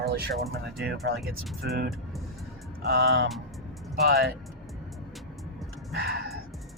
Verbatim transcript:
not really sure what I'm going to do. Probably get some food. Um, but